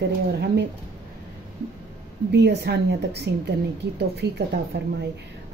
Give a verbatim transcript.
करें और हमें भी आसानियाँ तकसीम करने की तौफीक अता फरमाए।